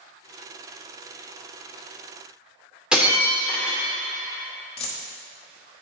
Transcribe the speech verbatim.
(no speech)